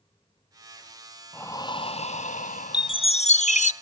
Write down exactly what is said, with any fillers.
(no speech)